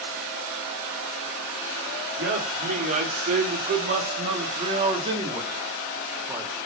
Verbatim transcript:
Yeah, I mean, I'd say we could last another three hours anyway. But